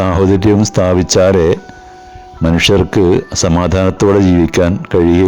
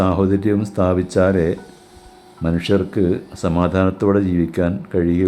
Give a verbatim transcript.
സാഹോദര്യവും സ്ഥാപിച്ചാലേ മനുഷ്യർക്ക് സമാധാനത്തോടെ ജീവിക്കാൻ കഴിയുക.